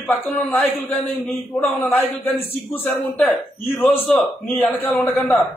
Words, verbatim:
పక్కన నాయకులు కానీ నీ కూడా ఉన్న నాయకులు కానీ సిగ్గు శరం ఉంటే ఈ రోజుతో నీ వెనకాల ఉండకుండా